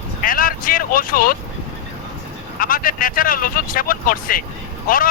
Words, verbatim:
অ্যালার্জির ওষুধ আমাদের ন্যাচারাল ওষুধ সেবন করছে।